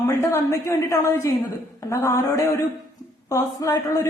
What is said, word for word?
നമ്മളുടെ നന്മയ്ക്ക് വേണ്ടിയിട്ടാണ് അത് ചെയ്യുന്നത്. അല്ലാതെ ആരോടെ ഒരു പേഴ്സണൽ ആയിട്ടുള്ള ഒരു